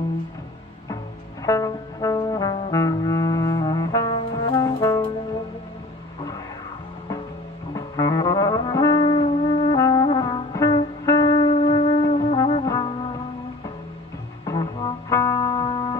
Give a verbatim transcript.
(no speech)